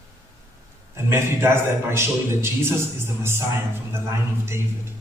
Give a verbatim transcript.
And Matthew does that by showing that Jesus is the Messiah from the line of David.